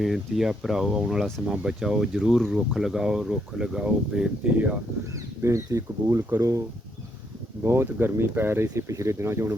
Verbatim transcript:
ਬੇਨਤੀ ਆ ਭਰਾਓ, ਆਉਣ ਵਾਲਾ ਸਮਾਂ ਬਚਾਓ, ਜ਼ਰੂਰ ਰੁੱਖ ਲਗਾਓ, ਰੁੱਖ ਲਗਾਓ, ਬੇਨਤੀ ਆ, ਬੇਨਤੀ ਕਬੂਲ ਕਰੋ। ਬਹੁਤ ਗਰਮੀ ਪੈ ਰਹੀ ਸੀ ਪਿਛਲੇ ਦਿਨਾਂ 'ਚ, ਹੁਣ